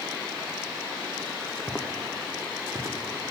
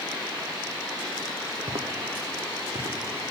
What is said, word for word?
(no speech)